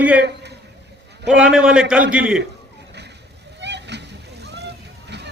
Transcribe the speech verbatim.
और आने वाले कल के लिए